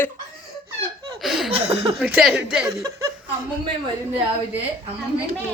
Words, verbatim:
അമ്മമ്മയും വരും രാവിലെ. അമ്മമ്മയും